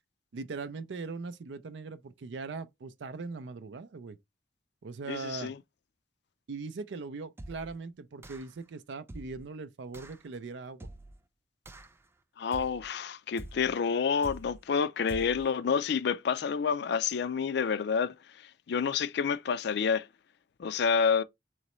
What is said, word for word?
Literalmente era una silueta negra porque ya era pues tarde en la madrugada, güey. O Sí, sí, sea, sí. y dice que lo vio claramente porque dice que estaba pidiéndole el favor de que le diera agua. Uf, qué terror, no puedo creerlo. No, si me pasa algo a- así a mí, de verdad, yo no sé qué me pasaría. O sea.